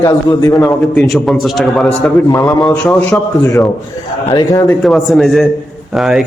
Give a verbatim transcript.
গাছগুলো দিবেন আমাকে তিনশো পঞ্চাশ টাকা পার স্কয়ার ফিট, মালামাল সহ সবকিছু সহ। আর এখানে দেখতে পাচ্ছেন এই যে